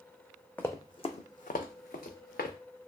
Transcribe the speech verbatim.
(no speech)